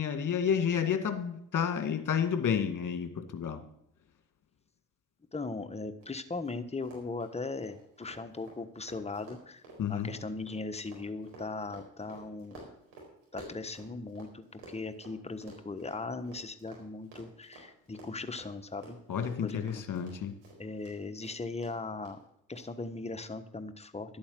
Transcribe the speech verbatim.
engenharia e a engenharia está tá, tá tá indo bem aí em Portugal. Então, é, principalmente eu vou até puxar um pouco para o seu lado, a Uhum, questão de engenharia civil tá, tá, um, tá crescendo muito, porque aqui, por exemplo, há necessidade muito de construção, sabe? olha que Por exemplo, interessante, hein? é, existe aí a questão da imigração que está muito forte,